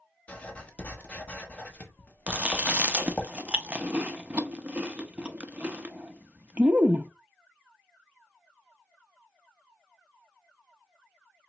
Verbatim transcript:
Mm.